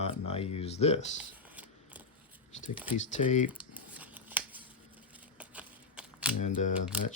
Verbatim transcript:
and I use this. Just take a piece of tape, and uh, that